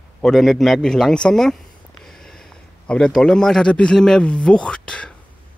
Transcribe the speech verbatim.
Oder nicht merklich langsamer. Aber der Dolomite hat ein bisschen mehr Wucht.